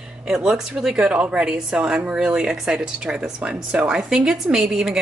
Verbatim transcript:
It looks really good already, so I'm really excited to try this one. So I think it's maybe even gonna